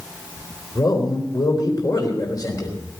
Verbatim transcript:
Rome will be poorly represented